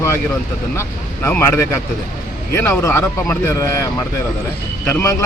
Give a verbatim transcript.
ಆಗಿರುವಂಥದ್ದನ್ನು ನಾವು ಮಾಡಬೇಕಾಗ್ತದೆ. ಏನು ಅವರು ಆರೋಪ ಮಾಡ್ತಾ ಮಾಡ್ತಾ ಇರೋದಾರೆ ಕರ್ಮಂಗಲ